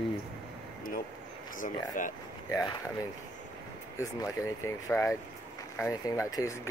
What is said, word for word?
Nope, because I'm yeah. not fat. Yeah, I mean, this isn't like anything fried or anything that tastes good.